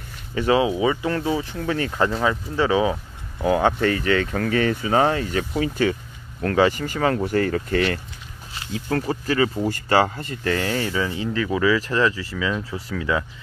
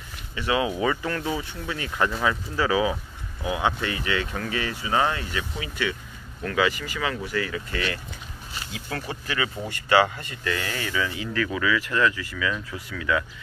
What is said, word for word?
그래서 월동도 충분히 가능할 뿐더러 어, 앞에 이제 경계수나 이제 포인트 뭔가 심심한 곳에 이렇게 이쁜 꽃들을 보고 싶다 하실 때 이런 인디고를 찾아주시면 좋습니다.